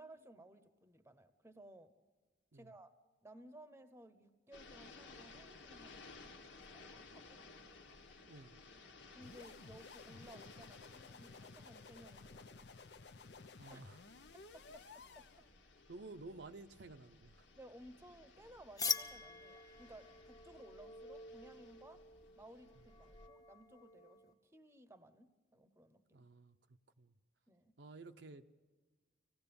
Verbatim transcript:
갈수록 마오리족 분들이 많아요. 그래서 제가 음. 남섬에서 육 개월 동안 음. 근데 여기 올라오자마자 너무 너무 많이 차이가 나는데. 네, 엄청 꽤나 많이 차이가 나요. 그러니까 북쪽으로 올라올수록 동양인과 마오리족들이 많고 남쪽으로 내려갈수록 키위가 많은 약간 그런 느낌. 아 그렇고. 네. 아 이렇게